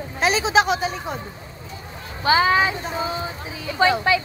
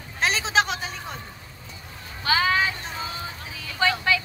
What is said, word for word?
Talikod ako, talikod. One, two, three, point five.